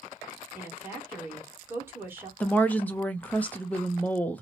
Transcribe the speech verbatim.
In a factory, go to a shop. The margins were encrusted with a mold.